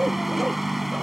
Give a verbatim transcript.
(no speech)